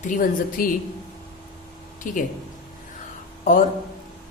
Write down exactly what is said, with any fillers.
Three one ज़ा three, ठीक है। और